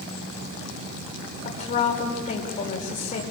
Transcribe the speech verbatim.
A throb of thankfulness is set